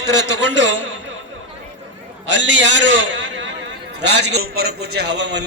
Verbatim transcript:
ತಗೊಂಡು ಅಲ್ಲಿ ಯಾರು ರಾಜಗುರು ಪರಪೂಜ್ಯ ಹವಾಮಾನ